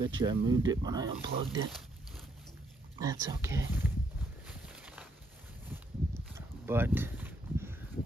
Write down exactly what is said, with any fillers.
Bet you I moved it when I unplugged it. That's okay. But